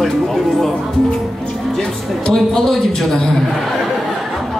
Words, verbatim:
Той полотим что-то.